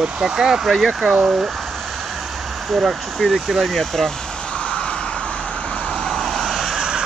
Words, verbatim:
Вот пока проехал сорок четыре километра.